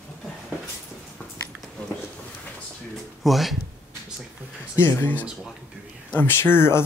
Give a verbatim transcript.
What the heck? Oh, there's footprints too. What? There's like footprints like yeah, someone was walking through here. I'm sure other